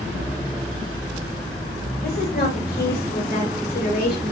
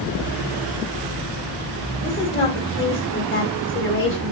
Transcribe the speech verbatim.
This is not the case without consideration